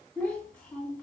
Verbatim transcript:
Listen